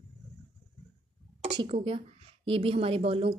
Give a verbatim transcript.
ठीक हो गया। ये भी हमारे बॉलों